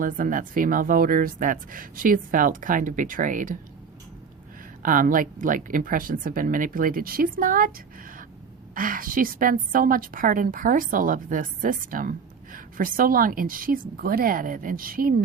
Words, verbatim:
that's female voters, that's she's felt kind of betrayed. Um, like like impressions have been manipulated. She's not. She spends so much part and parcel of this system for so long, and she's good at it, and she